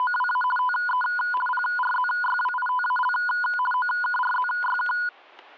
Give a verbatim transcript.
(no speech)